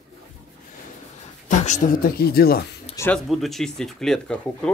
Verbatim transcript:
Так что вот такие дела. Сейчас буду чистить в клетках укроп.